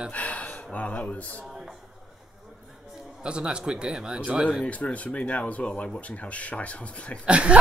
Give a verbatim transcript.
Wow, that was that was a nice quick game. I enjoyed it. It was a learning experience for me now as well, like watching how shite I was playing.